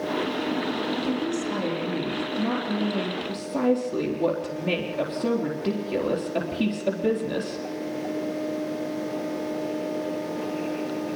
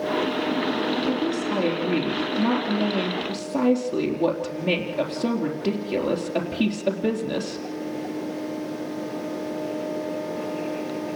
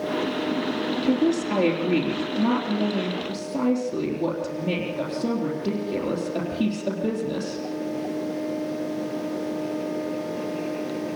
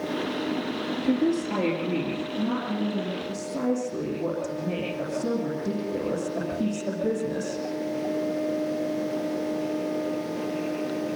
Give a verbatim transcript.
To this I agreed, not knowing precisely what to make of so ridiculous a piece of business.